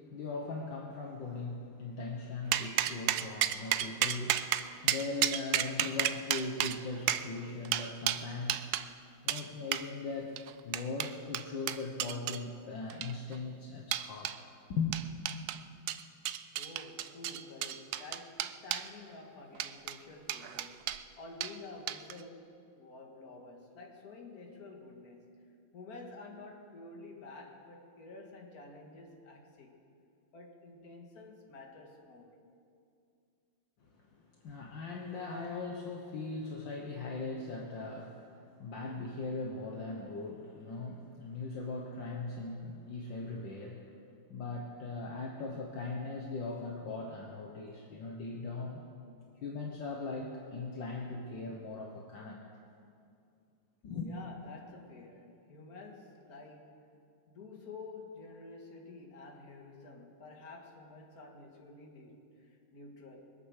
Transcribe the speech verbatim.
they often come from good intention. People, you know, people they'll uh, implement to difficult situation, but sometimes you know, making that worse to show the positive uh, instincts at heart. Oh, true, correct. That standing up against social forces or being a whistleblowers, like showing natural goodness. Humans are not purely bad, but errors and challenges exist. But intentions matters more. Uh, and uh, I also feel society highlights that uh, bad behavior more than good. You know, news about crimes in, is everywhere, but uh, act of a kindness they often got unnoticed. You know, deep down, humans are like inclined to care more of a connect. Yeah, that's a fair. Humans like do so generosity and heroism. Perhaps humans are naturally ne- neutral.